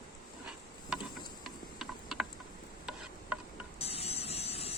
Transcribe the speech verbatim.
(no speech)